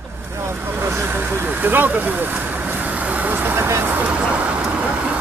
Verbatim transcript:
Тебе жалко живот? Просто такая история.